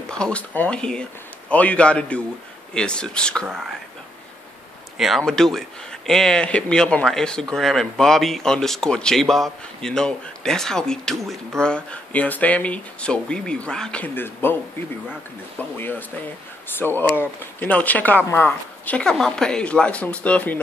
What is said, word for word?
post on here, all you gotta do is subscribe. Yeah, I'm gonna do it. And hit me up on my Instagram and Bobby underscore J-Bob. You know, that's how we do it, bruh. You understand me? So we be rocking this boat. We be rocking this boat, you understand? So, uh, you know, check out my, check out my page. Like some stuff, you know.